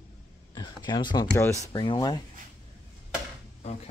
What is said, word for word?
Okay, I'm just gonna throw this spring away. Okay.